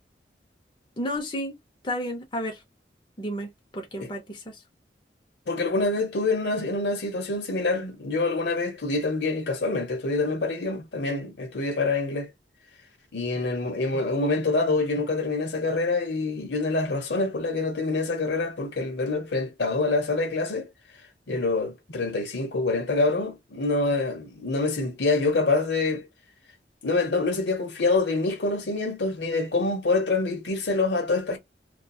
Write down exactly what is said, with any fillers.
No, sí, está bien. A ver, dime, ¿por qué Eh, empatizas? Porque alguna vez estuve en una, en una situación similar. Yo alguna vez estudié también, y casualmente estudié también para idiomas, también estudié para inglés. Y en, el mo- en un momento dado yo nunca terminé esa carrera y, y una de las razones por las que no terminé esa carrera es porque al verme enfrentado a la sala de clase y a los treinta y cinco cuarenta cabros, no, eh, no me sentía yo capaz de, no me, no, no me sentía confiado de mis conocimientos ni de cómo poder transmitírselos a toda esta gente.